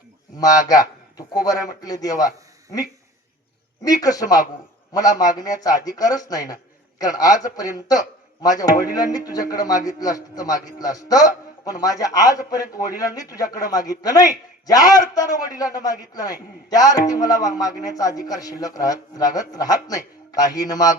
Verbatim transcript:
मागा. तू को बरं म्हटले देवा, मी मी कसं मागू, मला मागण्याचा अधिकारच नाही ना. कारण आजपर्यंत माझ्या वडिलांनी तुझ्याकडे मागितलं असतं तर मागितलं असतं, पण माझ्या आजपर्यंत वडिलांनी तुझ्याकडे मागितलं नाही. ज्या अर्थानं वडिलांना मागितलं नाही त्या अर्थी मला मागण्याचा अधिकार शिल्लक राहत राहत राहत नाही. काही न माग